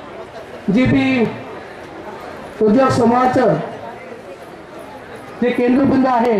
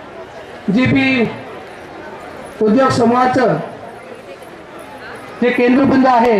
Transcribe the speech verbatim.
GP उद्योग समूहाचं जे केंद्रबिंदू आहे